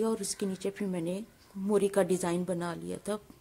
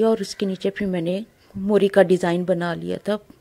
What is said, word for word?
और उसके नीचे फिर मैंने मोरी का डिज़ाइन बना लिया था।